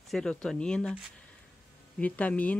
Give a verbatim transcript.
serotonina, vitamina.